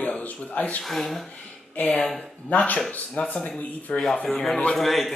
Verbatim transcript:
with ice cream and nachos. Not something we eat very often here in Israel.